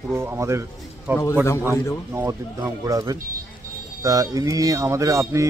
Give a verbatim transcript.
পুরো আমাদের নবদ্বীপ ধাম ঘোরাবেন। তা ইনি আমাদের আপনি